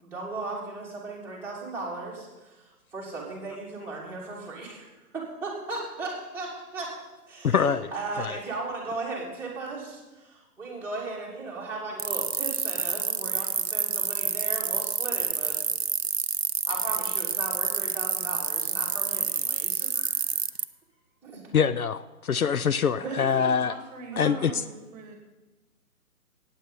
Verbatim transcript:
Don't go off giving somebody three thousand dollars for something that you can learn here for free. Right, Uh, right. If y'all want to go ahead and tip us, we can go ahead and, you know, have like a little tip set up where y'all can send some money there. We'll split it, but I promise you it's not worth three thousand dollars Not from him, anyways. Yeah, no, for sure, for sure. But it's Uh, not free and it's money for the